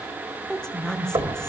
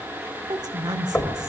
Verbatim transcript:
That's nonsense.